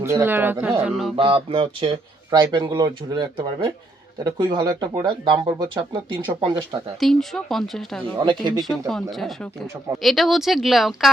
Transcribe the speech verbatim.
ঝুলে রাখতে পারবেন, হ্যাঁ, বা আপনি হচ্ছে ফ্রাই প্যান গুলো ঝুলে রাখতে পারবে। এটা খুবই ভালো একটা প্রোডাক্ট। দাম পড়বে হচ্ছে আপনার তিনশো পঞ্চাশ টাকা। তিনশো পঞ্চাশ টাকা, অনেক হেভি কিন্তু আপনার। এটা হচ্ছে